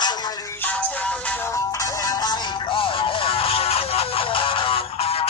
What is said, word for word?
Somebody should take it down.